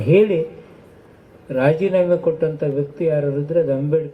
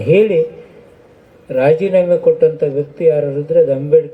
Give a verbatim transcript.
ಹೇಳಿ ರಾಜೀನಾಮೆ ಕೊಟ್ಟಂಥ ವ್ಯಕ್ತಿ ಯಾರು ಇದ್ರೆ ಅದು ಅಂಬೇಡ್ಕರ್.